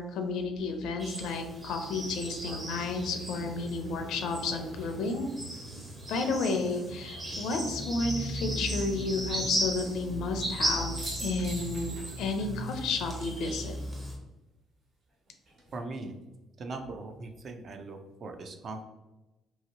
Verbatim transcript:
community events like coffee tasting nights or mini workshops on brewing. By the way, what's one feature you absolutely must have in any coffee shop you visit? For me, the number one thing I look for is